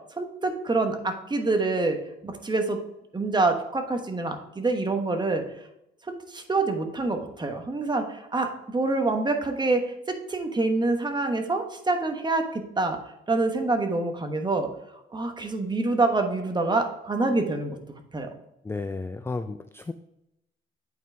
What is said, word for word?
선뜻 그런 악기들을 막 집에서 혼자 독학할 수 있는 악기들 이런 거를 선뜻 시도하지 못한 것 같아요. 항상 '아 뭐를 완벽하게 세팅돼 있는 상황에서 시작을 해야겠다.'라는 생각이 너무 강해서 아 계속 미루다가 미루다가 안 하게 되는 것도 같아요. 네. 아 뭐 충